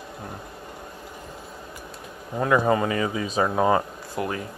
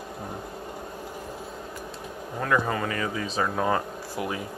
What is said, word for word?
I wonder how many of these are not fully